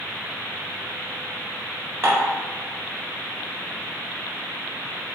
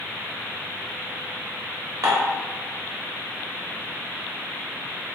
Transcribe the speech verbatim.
(no speech)